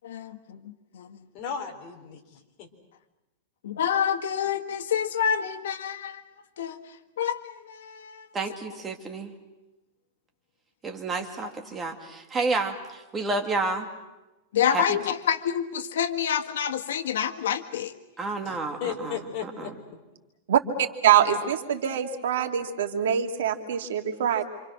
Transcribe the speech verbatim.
No, I didn't, Nikki. The goodness is running after, running after. Thank you, Tiffany. It was nice talking to y'all. Hey, y'all. We love y'all. Yeah, I like that. Like you was cutting me off when I was singing. I like that. Oh, no. Uh-uh. Uh-uh. What, y'all, is this the days, Fridays? Does Nays have fish every Friday?